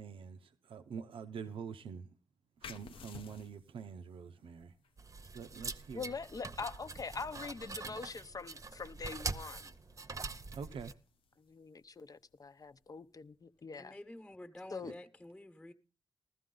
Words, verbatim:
plans, uh, a devotion from, from one of your plans, Rosemary. Let, let's hear. Well, let, let, I, okay, I'll read the devotion from, from day one. Okay. Let me make sure that's what I have open. Yeah. And maybe when we're done so, with that, can we read